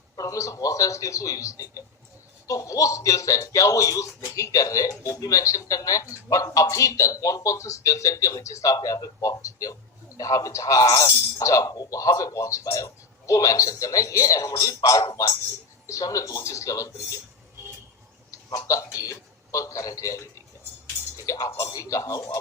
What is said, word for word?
पर उनमें से बहुत सारे स्किल्स वो यूज नहीं कर, तो वो स्किल सेट क्या वो यूज नहीं कर रहे वो भी मेंशन करना है, और अभी तक कौन कौन से स्किल सेट के वजह से आप यहाँ पे पहुंच चुके हो, यहाँ पे जहाँ आज आप हो वहां पे पहुंच पाए हो, वो मेंशन करना है। ये एरोमोडल पार्ट वन, इसमें हमने दो चीज कवर करी है, आपका एम और करंट रियलिटी, ठीक है, आप अभी कहाँ हो,